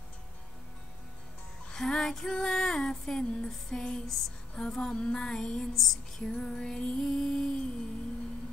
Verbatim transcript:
I can laugh in the face of all my insecurities.